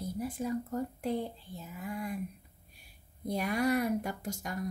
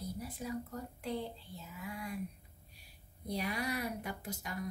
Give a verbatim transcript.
Pinas lang konti. Ayan. Yan. Tapos ang